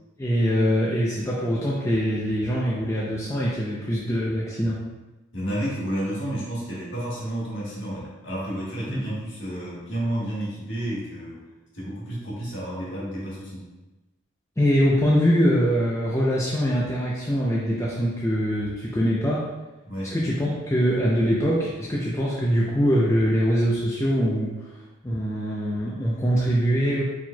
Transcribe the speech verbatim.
Et heu et c'est pas pour autant que les les gens, ils roulaient à deux cents et qu'il y avait plus de d'accidents? Il y en avait qui roulaient à deux cents, mais je pense qu'il y avait pas forcément autant d'accidents, ouais. Alors que les voitures étaient bien plus, heu, bien moins bien équipées et que c'était beaucoup plus propice à avoir des vrais des vrais soucis. Et au point de vue, heu, relation et interaction avec des personnes que tu connais pas, est-ce Ouais. que tu penses que à de l'époque, est-ce que tu penses que du coup, heu, le les réseaux sociaux ont ont ont contribué